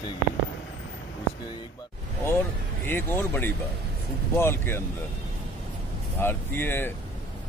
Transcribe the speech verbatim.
उसके एक बार और एक और बड़ी बात, फुटबॉल के अंदर भारतीय